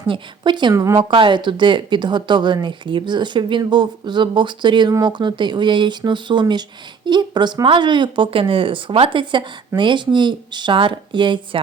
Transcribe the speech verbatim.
Потім вмокаю туди підготовлений хліб, щоб він був з обох сторін вмокнутий у яєчну суміш. І просмажую, поки не схватиться нижній шар яйця.